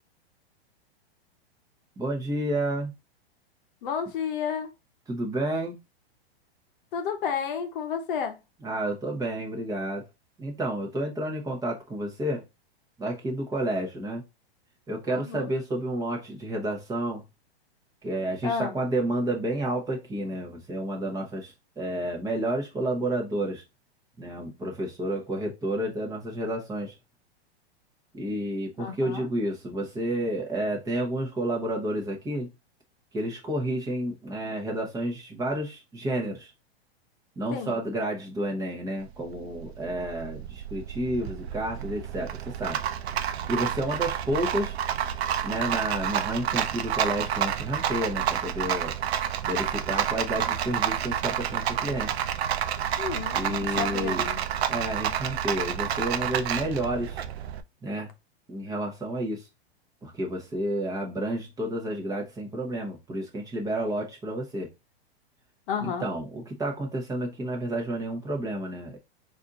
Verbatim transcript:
Bom dia, Bom dia, tudo bem? tudo bem com você? Ah, eu tô bem, obrigado. Então, eu tô entrando em contato com você daqui do colégio, né? Eu quero Uhum. saber sobre um lote de redação, que é, a gente está com Ah, a demanda bem alta aqui, né? Você é uma das nossas é, melhores colaboradoras, né? Uma professora corretora das nossas redações. E por que eu aham. digo isso? Você é, tem alguns colaboradores aqui que eles corrigem é, redações de vários gêneros. Não só Sim, de grades do Enem, né? Como é, descritivos e cartas, etcétera. Você sabe. E você é uma das poucas, né, na, no ranking aqui do colégio que a gente ranqueia, né? Para poder verificar a qualidade do serviço que a gente está prestando para o cliente. sim, E sabemos. é, a gente ranqueia. E você é uma das melhores, né? Em relação a isso. Porque você abrange todas as grades sem problema. Por isso que a gente libera lotes para você. Aham. Então, o que está acontecendo aqui, na verdade, não é nenhum problema, né?